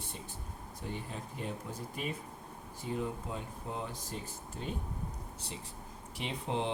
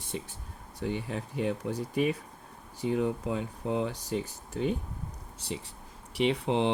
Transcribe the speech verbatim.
six. So you have here positive zero point four six three six. Okay, for